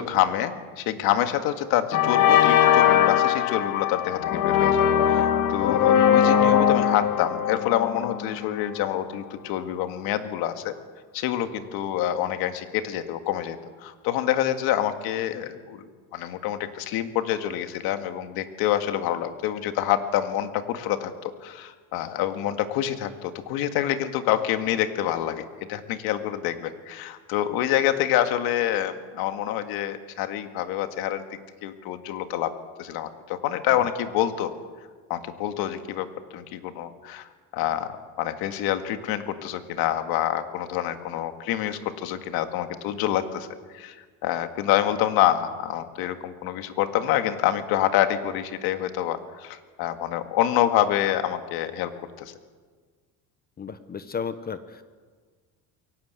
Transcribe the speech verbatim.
ঘামে, সেই ঘামের সাথে হচ্ছে তার যে চর্বি, অতিরিক্ত চর্বিগুলো আছে সেই চর্বিগুলো তার দেহ থেকে বের হয়ে যায়। তো ওই যে নিয়মিত আমি হাঁটতাম, এর ফলে আমার মনে হতো যে শরীরের যে আমার অতিরিক্ত চর্বি বা মেদগুলো আছে, সেগুলো কিন্তু আ অনেকাংশে কেটে যাইত বা কমে যাইত। তখন দেখা যাইত যে আমাকে উ মানে মোটামুটি একটা স্লিম পর্যায়ে চলে গেছিলাম এবং দেখতেও আসলে ভালো লাগতো এবং যেহেতু হাঁটতাম মনটা ফুরফুরা থাকতো আ এবং মনটা খুশি থাকতো। তো খুশি থাকলে কিন্তু কাউকে এমনিই দেখতে ভাল লাগে। এটা আপনি খেয়াল করে দেখবেন। তো ওই জায়গা থেকে আসলে আমার মনে হয় যে শারীরিকভাবে বা চেহারার দিক থেকে একটু ঔজ্জ্বল্যতা লাভ করতেছিলাম আরকি। তখন এটা অনেকেই বলতো। আমাকে বলতো যে, "কি ব্যাপার তুমি কি কোনো আ মানে ফেসিয়াল ট্রিটমেন্ট করতেছো কিনা বা কোন ধরনের কোন ক্রিম ইউজ করতেছো কিনা? তোমাকে কিন্তু উজ্জ্বল লাগতেছে।" আ কিন্তু আমি বলতাম, "না, আমার তো এরকম কোন কিছু করতাম না। কিন্তু আমি একটু হাঁটাহাঁটি করি সেটাই হয়তোবা আ মানে অন্যভাবে আমাকে হেল্প করতেছে।" বাহ! বেশ চমৎকার।